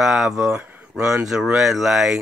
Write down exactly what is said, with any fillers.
Driver runs a red light.